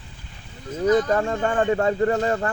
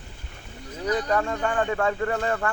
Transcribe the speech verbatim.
এ টানা টানাটি বার করে